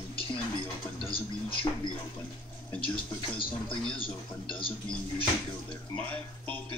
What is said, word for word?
can be open doesn't mean it should be open. And just because something is open doesn't mean you should go there. My focus